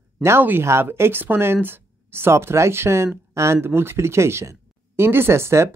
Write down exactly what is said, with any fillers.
Now we have exponent, subtraction, and multiplication. In this step,